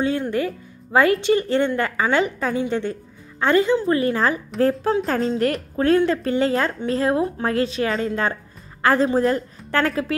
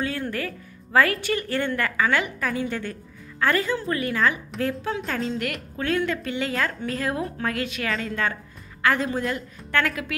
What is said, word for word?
குளிர்ந்து வயிற்றில் இருந்த அனல் தணிந்தது. அருகம்புல்லினால் வெப்பம் தணிந்து குளிர்ந்த பிள்ளையார் மிகவும் மகிழ்ச்சி அடைந்தார். அது முதல் தனக்கு